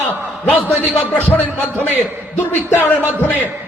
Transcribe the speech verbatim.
রাজনৈতিক অগ্রসরের মাধ্যমে, দুর্বৃত্তায়নের মাধ্যমে